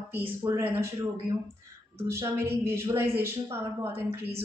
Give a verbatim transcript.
Peaceful रहना शुरू हो गई हूँ। दूसरा, मेरी विजुअलाइजेशन पावर बहुत इंक्रीज़